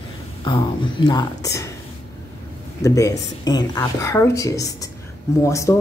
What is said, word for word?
um, not the best. And I purchased more storage.